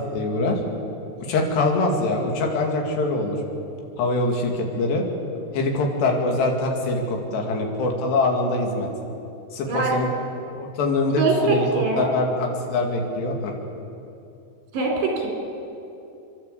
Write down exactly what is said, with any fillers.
diye uğrar. Uçak kalmaz ya. Uçak ancak şöyle olur. Havayolu şirketleri, helikopter, özel taksi helikopter, hani portala anında hizmet. Sırf o senin portalın önünde bir sürü helikopterler, taksiler bekliyor. Şey peki,